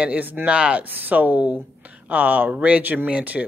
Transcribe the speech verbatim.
and it's not so uh, regimented